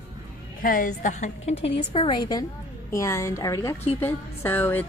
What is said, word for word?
because the hunt continues for Raven, and I already got Cupid, so it's